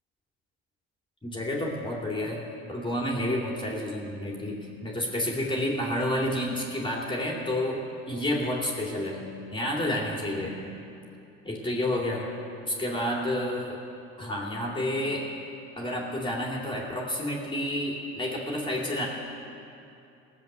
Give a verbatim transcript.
जगह तो बहुत बढ़िया है, और गोवा में है भी बहुत सारी चीज़ें घूमने के लिए। नहीं तो स्पेसिफिकली पहाड़ों वाली चीज़ की बात करें तो ये बहुत स्पेशल है, यहाँ तो जाना चाहिए। एक तो ये हो गया। उसके बाद अ, हाँ, यहाँ पे अगर आपको जाना है तो अप्रोक्सीमेटली, लाइक आपको तो फ्लाइट से जाना